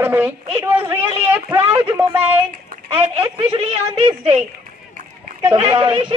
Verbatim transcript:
It was really a proud moment, and especially on this day. Congratulations.